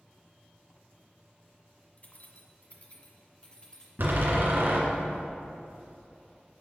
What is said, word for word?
(no speech)